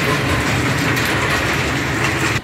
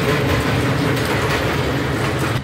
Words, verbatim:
(no speech)